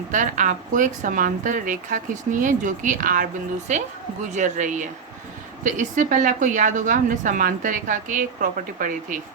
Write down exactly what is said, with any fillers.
तर आपको एक समांतर रेखा खींचनी है जो कि आर बिंदु से गुजर रही है। तो इससे पहले आपको याद होगा हमने समांतर रेखा की एक प्रॉपर्टी पढ़ी थी,